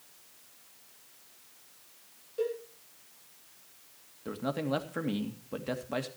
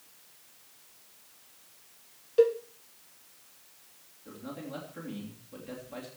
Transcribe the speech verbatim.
There was nothing left for me but death by